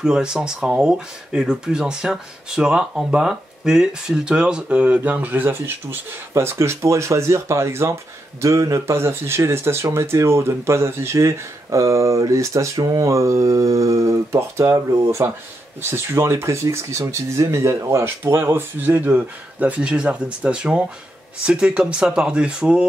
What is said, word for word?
plus récent sera en haut et le plus ancien sera en bas. Et filters, euh, bien que je les affiche tous, parce que je pourrais choisir par exemple de ne pas afficher les stations météo, de ne pas afficher euh, les stations euh, portables, enfin c'est suivant les préfixes qui sont utilisés, mais y a, voilà, je pourrais refuser de d'afficher certaines stations. C'était comme ça par défaut.